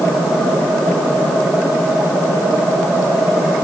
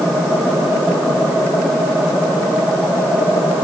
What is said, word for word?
(no speech)